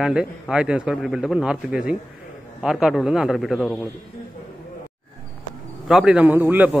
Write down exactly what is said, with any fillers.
Land ஆயிரத்தி ஐநூறு square feet build up north facing Arcot ரோட்லேருந்து ஹண்ட்ரட் மீட்டர் தான் வரும் உங்களுக்கு. ப்ராப்பர்ட்டி நம்ம வந்து உள்ளே